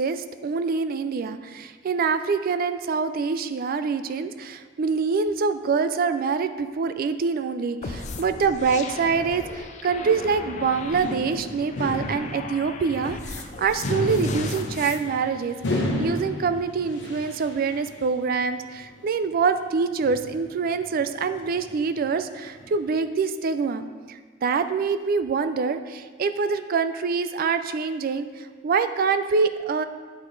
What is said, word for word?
exist only in India. In African and South Asia regions, millions of girls are married before eighteen only. But the bright side is countries like Bangladesh, Nepal, and Ethiopia are slowly reducing child marriages using community influence awareness programs. They involve teachers, influencers, and village leaders to break the stigma. That made me wonder if other countries are changing. Why can't we? Uh,